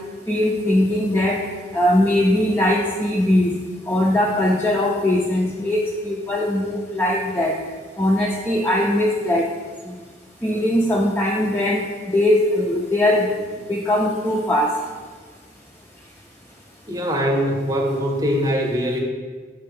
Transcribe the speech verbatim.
feel thinking that uh, maybe like sea bees or the culture of patience makes people move like that. Honestly, I miss that feeling sometime when days they become too fast. Yeah, and one more thing I really